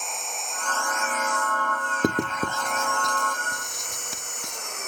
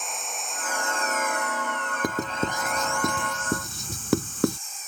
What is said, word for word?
(no speech)